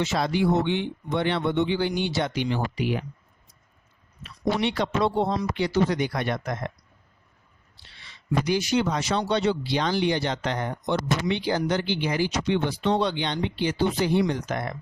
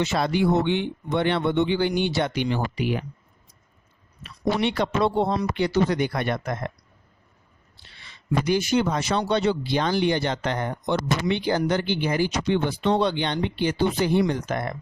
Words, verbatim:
तो शादी होगी वर या वधू की कोई नीच जाति में होती है, उन्हीं कपड़ों को हम केतु से देखा जाता है। विदेशी भाषाओं का जो ज्ञान लिया जाता है और भूमि के अंदर की गहरी छुपी वस्तुओं का ज्ञान भी केतु से ही मिलता है।